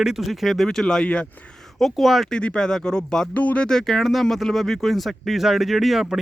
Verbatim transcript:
ਜਿਹੜੀ ਤੁਸੀਂ ਖੇਤ ਦੇ ਵਿੱਚ ਲਾਈ ਹੈ ਉਹ ਕੁਆਲਿਟੀ ਦੀ ਪੈਦਾ ਕਰੋ ਵਾਧੂ। ਉਹਦੇ 'ਤੇ ਕਹਿਣ ਦਾ ਮਤਲਬ ਹੈ ਵੀ ਕੋਈ ਇਨਸੈਕਟੀਸਾਈਡ ਜਿਹੜੀ ਆਪਣੀ